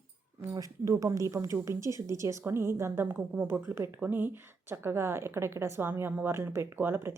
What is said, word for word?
ధూపం దీపం చూపించి శుద్ధి చేసుకొని గంధం కుంకుమ బొట్లు పెట్టుకొని చక్కగా ఎక్కడెక్కడ స్వామి అమ్మవార్లను పెట్టుకోవాలో ప్రతి